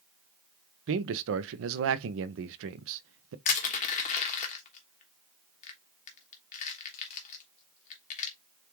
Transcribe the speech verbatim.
Dream distortion is lacking in these dreams.